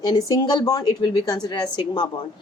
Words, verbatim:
In a single bond, it will be considered as sigma bond.